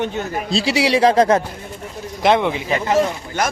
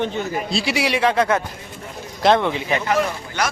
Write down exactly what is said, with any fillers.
ही किती गेली काका खात? काय भाव गेली खात?